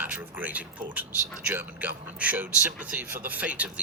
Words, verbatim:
matter of great importance, and the German government showed sympathy for the fate of the